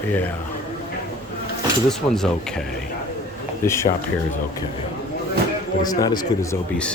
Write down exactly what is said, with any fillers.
Yeah. So this one's okay. This shop here is okay. But it's not as good as O B C.